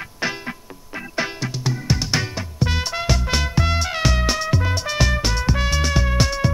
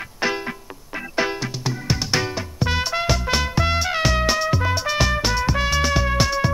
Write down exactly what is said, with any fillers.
(no speech)